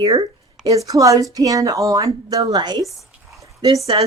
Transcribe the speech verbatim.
here is clothespin on the lace. This says